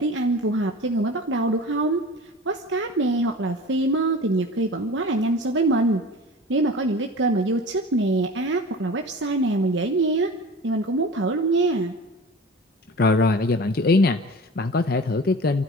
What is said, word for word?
tiếng Anh phù hợp cho người mới bắt đầu được không? Podcast nè hoặc là phim á, thì nhiều khi vẫn quá là nhanh so với mình. Nếu mà có những cái kênh mà YouTube nè, app hoặc là website nào mà dễ nghe thì mình cũng muốn thử luôn nha. Rồi rồi, bây giờ bạn chú ý nè, bạn có thể thử cái kênh